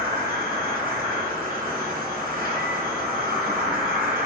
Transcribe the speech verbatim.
(no speech)